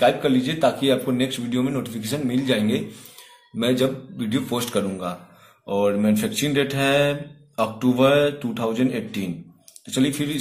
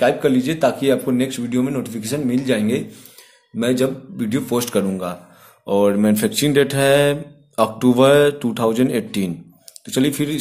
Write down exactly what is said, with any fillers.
Type कर लीजिए ताकि आपको नेक्स्ट वीडियो में नोटिफिकेशन मिल जाएंगे मैं जब वीडियो पोस्ट करूंगा। और मैन्युफैक्चरिंग डेट है अक्टूबर टू थाउजेंड एटीन। तो चलिए फिर